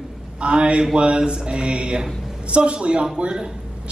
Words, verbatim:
I was a socially awkward